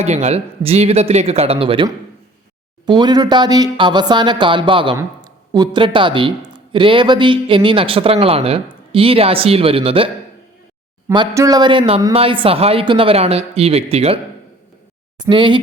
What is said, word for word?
ഭാഗ്യങ്ങൾ ജീവിതത്തിലേക്ക് കടന്നു വരും. പൂരുരുട്ടാതി അവസാന കാൽഭാഗം, ഉത്രട്ടാതി, രേവതി എന്നീ നക്ഷത്രങ്ങളാണ് ഈ രാശിയിൽ വരുന്നത്. മറ്റുള്ളവരെ നന്നായി സഹായിക്കുന്നവരാണ് ഈ വ്യക്തികൾ. സ്നേഹി